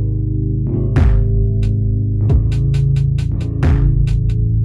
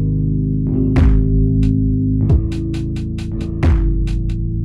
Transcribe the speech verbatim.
(no speech)